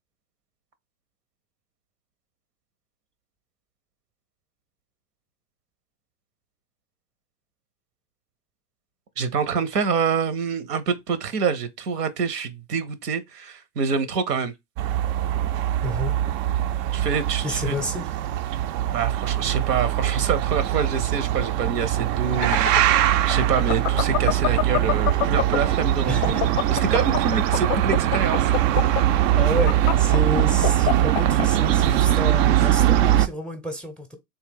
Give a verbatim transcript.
J'étais en train de faire euh, un peu de poterie là, j'ai tout raté, je suis dégoûté, mais j'aime trop quand même. Mhm. Tu fais, tu, tu Qu'est-ce qui s'est fais. passé? Bah franchement, je sais pas, franchement c'est la première fois que j'essaie, je crois que j'ai pas mis assez d'eau, ou- je sais pas, mais tout s'est cassé la gueule, euh, j'ai un peu la flemme de reprendre. Mais c'était quand même cool, c'est cool l'expérience. Ah ouais, c'est... c'est- par contre, c'est c'est juste un- c'est vraiment une passion pour toi.